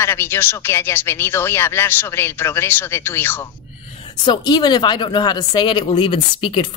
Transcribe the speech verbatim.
Maravilloso que hayas venido hoy a hablar sobre el progreso de tu hijo. So even if I don't know how to say it, it will even speak it for